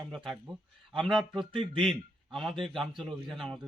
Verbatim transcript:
আমরা থাকবো। আমরা প্রত্যেক দিন আমাদের গ্রাম চলো অভিযানে আমাদের